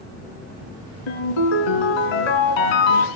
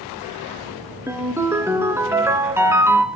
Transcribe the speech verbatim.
(no speech)